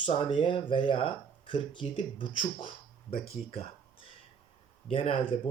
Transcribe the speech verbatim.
saniye veya kırk yedi buçuk dakika. Genelde bu